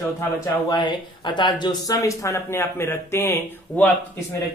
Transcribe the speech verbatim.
चौथा बचा हुआ है, अर्थात जो सम स्थान अपने आप में रखते हैं वो आप किस में